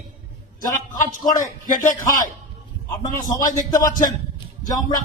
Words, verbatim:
যারা কাজ করে খেটে খায়, আপনারা সবাই দেখতে পাচ্ছেন যে আমরা